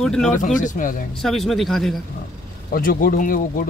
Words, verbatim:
good not good सब इसमें दिखा देगा, और जो गुड होंगे वो गुड